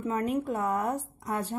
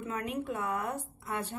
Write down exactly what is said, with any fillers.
Good morning class. आज हम